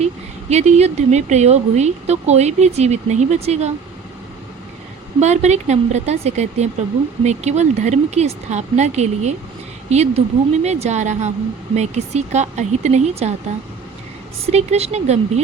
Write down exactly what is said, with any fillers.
यदि युद्ध में प्रयोग हुई तो कोई भी जीवित नहीं बचेगा। बार्बरिक नम्रता से कहते हैं, प्रभु मैं केवल धर्म की स्थापना के लिए युद्ध भूमि में जा रहा हूँ, मैं किसी का अहित नहीं चाहता। श्री कृष्ण गंभीर